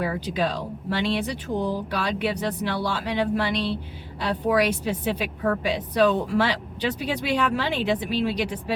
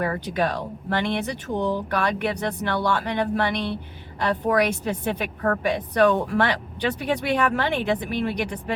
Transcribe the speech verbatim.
where to go. Money is a tool. God gives us an allotment of money uh, for a specific purpose. So my, just because we have money doesn't mean we get to spend